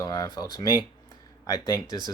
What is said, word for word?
on, folks. For me, I think this is